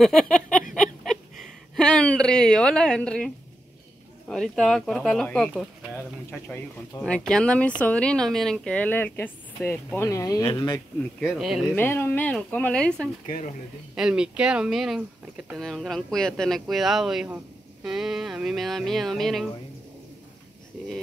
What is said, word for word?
Henry, hola Henry. Ahorita va a cortar los cocos. Aquí anda mi sobrino, miren que él es el que se pone ahí. El miquero. El mero, mero, ¿cómo le dicen? Miqueros le dicen. El miquero, miren. Hay que tener un gran cuidado, tener cuidado, hijo. Eh, a mí me da miedo, miren. Sí.